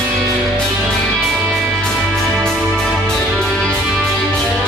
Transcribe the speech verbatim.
(no speech)